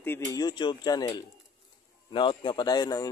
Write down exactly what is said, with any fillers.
T V YouTube channel. Naot nga padayon ang